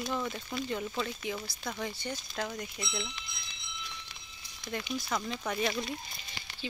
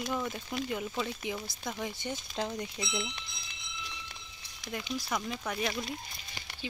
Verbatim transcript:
দেখুন জল পড়ে কি অবস্থা হয়েছে সেটাও দেখিয়ে দিলাম। দেখুন সামনে পারিয়াগুলি কি